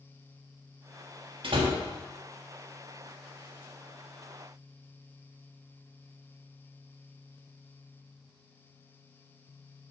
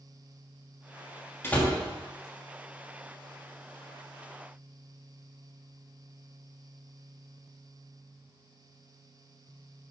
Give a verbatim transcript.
(no speech)